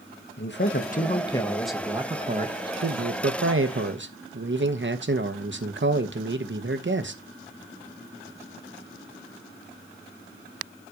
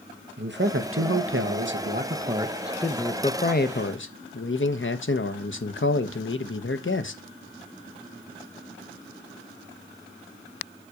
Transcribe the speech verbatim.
In front of two hotels a block apart stood the proprietors, waving hats and arms and calling to me to be their guest.